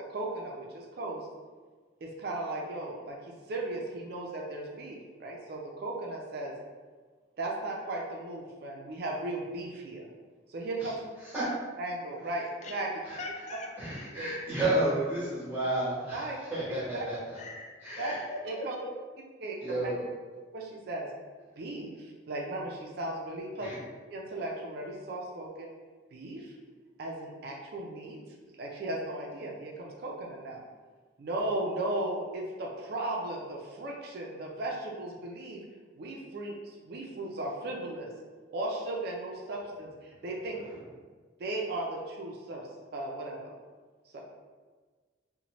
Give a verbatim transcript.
coconut, which is Coast, is kind of like, yo, like he's serious. He knows that there's beef, right? So the coconut says, that's not quite the move, friend. We have real beef here. So here comes Mango, right? Maggie. Yo, this is wild. Right. That, here comes what she says, beef. Like, remember, she sounds really intellectual, very soft-spoken. Beef as an actual meat? Like, she has no idea. Here comes coconut now. No, no, it's the problem, the friction. The vegetables believe we fruits, we fruits are frivolous, all sugar and no substance. They think they are the true substance, uh, whatever. So,